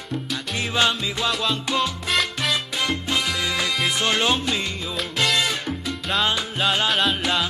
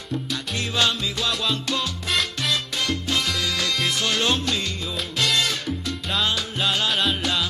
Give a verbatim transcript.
Aquí va mi guaguancó, ustedes que son los míos. La, la, la, la, la.